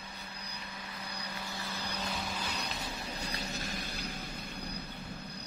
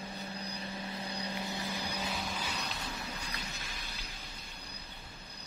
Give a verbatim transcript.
(no speech)